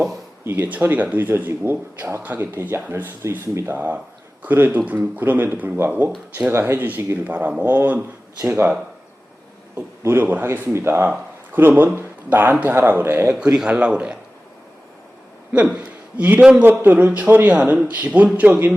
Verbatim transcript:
이게 처리가 늦어지고 정확하게 되지 않을 수도 있습니다. 그래도 불, 그럼에도 불구하고 제가 해주시기를 바라면 제가 노력을 하겠습니다. 그러면 나한테 하라 그래. 그리 갈라 그래. 그러니까 이런 것들을 처리하는 기본적인